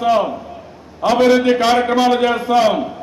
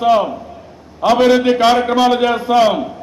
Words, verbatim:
అభివృద్ధి కార్యక్రమాలు చేస్తాం.